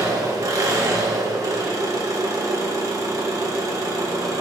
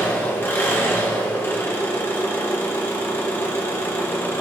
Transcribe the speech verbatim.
(no speech)